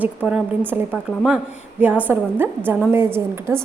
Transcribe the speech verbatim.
போகிறேன் அப்படின்னு சொல்லி பார்க்கலாமா. வியாசர் வந்து ஜனமேஜயன்கிட்ட